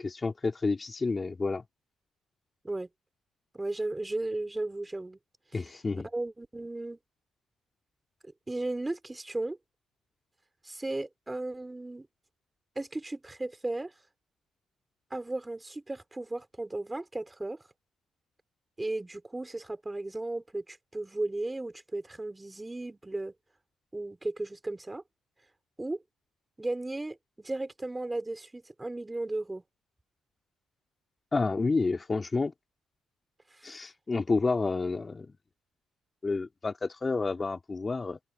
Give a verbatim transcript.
question très, très difficile, mais voilà. Ouais, ouais, j'av je j'avoue, j'avoue. Hem, et j'ai une autre question, c'est, hem, est-ce que tu préfères avoir un super pouvoir pendant vingt-quatre heures et du coup, ce sera par exemple, tu peux voler ou tu peux être invisible ou quelque chose comme ça, ou gagner directement là de suite un million d'euros? Ah oui, franchement, un pouvoir, heu, le vingt-quatre heures, avoir un pouvoir,